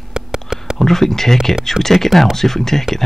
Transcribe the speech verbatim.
I wonder if we can take it. Should we take it now? See if we can take it now.